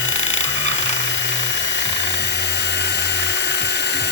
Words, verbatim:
(no speech)